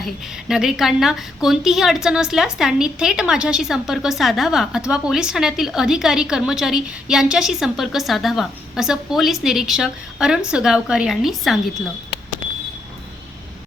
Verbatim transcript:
आहे। नागरिकांना कोणतीही अडचण असल्यास त्यांनी थेट माझ्याशी संपर्क साधावा अथवा पोलीस ठाण्यातील अधिकारी कर्मचारी यांच्याशी संपर्क साधावा असं पोलीस निरीक्षक अरुण सुगावकर यांनी सांगितलं।